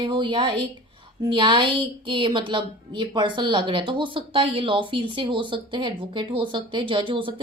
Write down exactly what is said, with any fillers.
हो या एक न्याय के मतलब ये पर्सन लग रहे हैं, तो हो सकता है ये लॉ फील्ड से हो सकते हैं, एडवोकेट हो सकते हैं, जज हो सकते हैं,